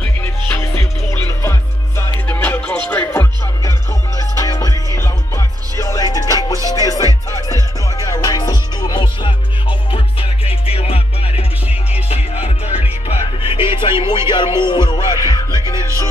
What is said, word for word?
Looking at the shoe, see a pool in the box. Side hit the middle, come straight from the trap. Got a coconut spin with it in like we boxing. She don't like the dick, but she still saying toxic. Know I got rings, so she do it more sloppy. Off purpose, and I can't feel my body, but she ain't get shit out of none of these pockets. Every time you move, you gotta move with a rocket. Looking at the shoe.